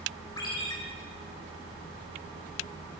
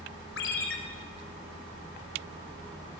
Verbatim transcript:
(no speech)